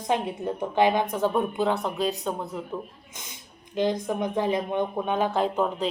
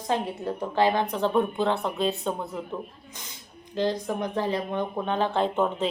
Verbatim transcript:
सांगितलं तर काय माणसाचा भरपूर असा गैरसमज होतो. गैरसमज झाल्यामुळं कोणाला काय तोंड द्यायचं